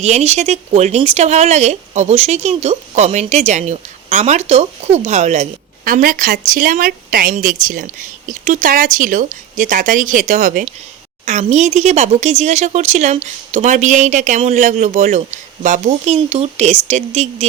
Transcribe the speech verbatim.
বিরিয়ানির সাথে কোল্ড ড্রিঙ্কসটা ভালো লাগে অবশ্যই কিন্তু কমেন্টে জানিও। আমার তো খুব ভালো লাগে। আমরা খাচ্ছিলাম আর টাইম দেখছিলাম, একটু তাড়া ছিল যে তাড়াতাড়ি খেতে হবে। আমি এইদিকে বাবুকে জিজ্ঞাসা করছিলাম তোমার বিরিয়ানিটা কেমন লাগলো বলো। বাবু কিন্তু টেস্টের দিক দিয়ে